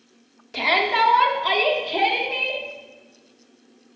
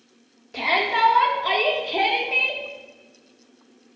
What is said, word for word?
Ten dollars? Are you kidding me?